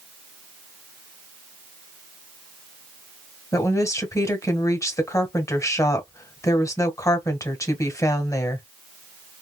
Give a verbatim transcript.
But when Mister Peterkin reached the carpenter's shop, there was no carpenter to be found there.